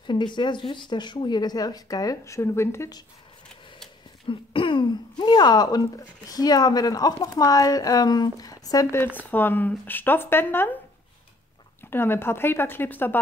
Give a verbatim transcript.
Finde ich sehr süß. Der Schuh hier, der ist ja echt geil. Schön Vintage. Ja, und hier haben wir dann auch nochmal ähm, Samples von Stoffbändern. Dann haben wir ein paar Paperclips dabei.